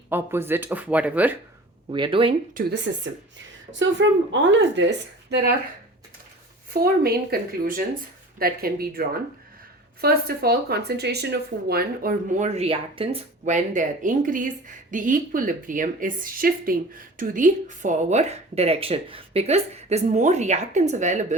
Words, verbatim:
opposite of whatever we are doing to the system. So from all of this, there are four main conclusions that can be drawn. First of all, concentration of one or more reactants, when they are increased, the equilibrium is shifting to the forward direction because there's more reactants available